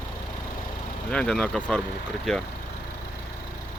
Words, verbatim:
Гляньте на яка фарба покриття.